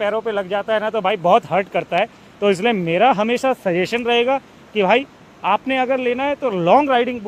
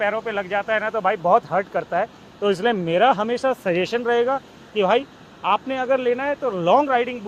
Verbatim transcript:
पैरों पे लग जाता है ना तो भाई बहुत हर्ट करता है। तो इसलिए मेरा हमेशा सजेशन रहेगा कि भाई आपने अगर लेना है तो लॉन्ग राइडिंग